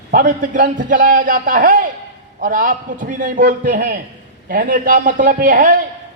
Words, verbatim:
पवित्र ग्रंथ जलाया जाता है और आप कुछ भी नहीं बोलते हैं। कहने का मतलब यह है